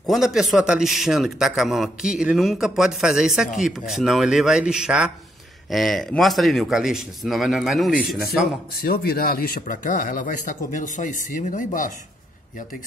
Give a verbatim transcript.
Quando a pessoa está lixando, que está com a mão aqui, ele nunca pode fazer isso aqui, não, porque é. senão ele vai lixar. É, mostra ali, Nilka, a lixa, senão, mas, não, mas não lixa, se, né? Se, Só eu, se eu virar a lixa para cá, ela vai estar comendo só em cima e não embaixo. E ela tem que